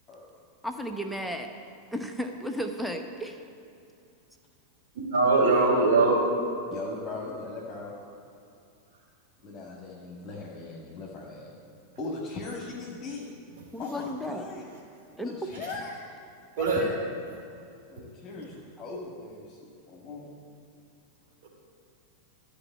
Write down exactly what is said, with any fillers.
I'm finna get mad. What the fuck? Yo, yo, yo. Yo, bro. Yo, bro. Look out there. Look at her. Look at her. Oh, the chair is you big. Who the fuck is that? The chair? What is it? The chair is over there.